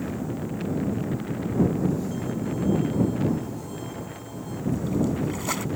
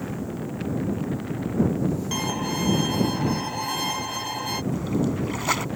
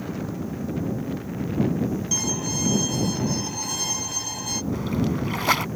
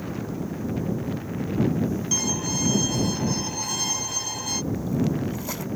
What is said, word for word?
(no speech)